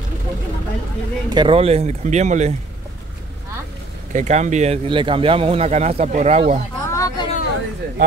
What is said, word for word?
¿Qué roles? Cambiémosle. ¿Ah? Que cambie, le cambiamos una canasta por agua. Ah, pero...